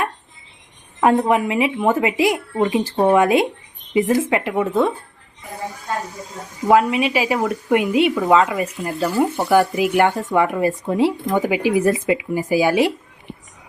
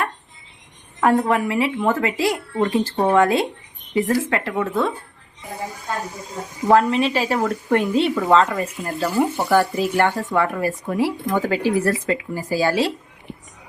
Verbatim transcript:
అందుకు one minute మూత పెట్టి ఉడికించుకోవాలి, విజిల్స్ పెట్టకూడదు. వన్ మినిట్ అయితే ఉడికిపోయింది. ఇప్పుడు వాటర్ వేసుకునేద్దాము. ఒక త్రీ గ్లాసెస్ వాటర్ వేసుకొని మూత పెట్టి విజిల్స్ పెట్టుకునేసేయాలి.